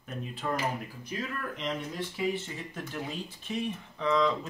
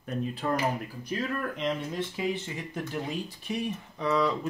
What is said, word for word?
Then you turn on the computer, and in this case you hit the delete key uh, with